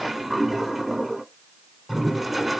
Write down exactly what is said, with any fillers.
(no speech)